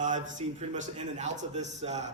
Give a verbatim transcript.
I've seen pretty much the in and outs of this uh,